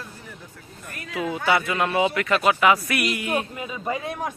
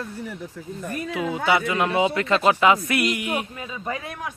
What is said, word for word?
তো তার জন্য আমরা অপেক্ষা করতে আছি।